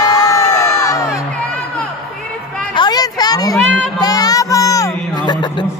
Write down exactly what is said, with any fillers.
Oh, you're in Spanish? Te amo.